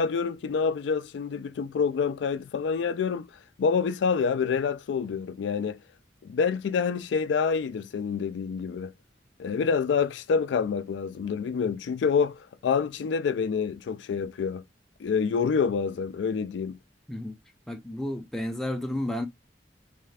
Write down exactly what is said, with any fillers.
diyorum ki ne yapacağız şimdi, bütün program kaydı falan, ya diyorum baba bir sal ya, bir relax ol diyorum. Yani belki de hani şey daha iyidir senin dediğin gibi. Ee, biraz daha akışta mı kalmak lazımdır bilmiyorum. Çünkü o an içinde de beni çok şey yapıyor. Ee, yoruyor bazen, öyle diyeyim. Hı hı. Bak bu benzer durumu ben